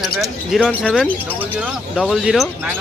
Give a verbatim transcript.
zero one seven double zero double zero